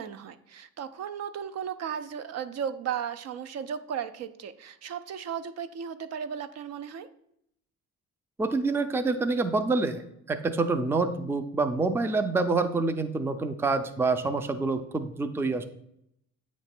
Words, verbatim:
মূল্যায়ন হয়। তখন নতুন কোনো কাজ আ যোগ বা সমস্যা যোগ করার ক্ষেত্রে সবচেয়ে সহজ উপায় কি হতে পারে বলে আপনার মনে হয়? প্রতিদিনের কাজের তালিকা বদলালে একটা ছোট নোটবুক বা মোবাইল অ্যাপ ব্যবহার করলে কিন্তু নতুন কাজ বা সমস্যাগুলো খুব দ্রুতই আসে।